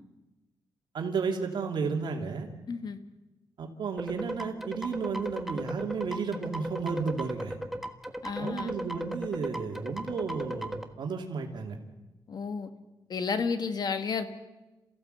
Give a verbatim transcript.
அந்த வயசுல தான் அவங்க இருந்தாங்க. ம்ஹ்ம். அப்போ அவங்களுக்கு என்னன்னா, திடீர்னு வந்து நம்ம யாருமே வெளியில போகாம இருந்தோம் பாருங்க. ஆ. அவங்களுக்கு வந்து ரொம்ப சந்தோஷமாயிட்டாங்க. ஓ! இப்ப எல்லாரும் வீட்ல ஜாலியா இருப்